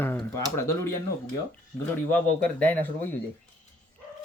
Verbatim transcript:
આપડા ગલુડિયા નો પૂગ્યો ગલુડી વાવ વાવ કરે ડાયનાસોર વયું જાય